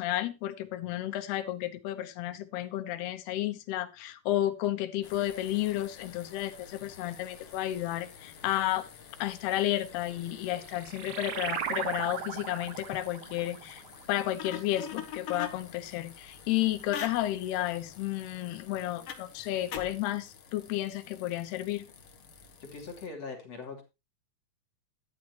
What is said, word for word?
personal, porque pues uno nunca sabe con qué tipo de personas se puede encontrar en esa isla o con qué tipo de peligros, entonces la defensa personal también te puede ayudar a, a estar alerta y, y a estar siempre prepara- preparado físicamente para cualquier, para cualquier riesgo que pueda acontecer. ¿Y qué otras habilidades? Mm, bueno, no sé, ¿cuáles más tú piensas que podrían servir? Yo pienso que la de primeros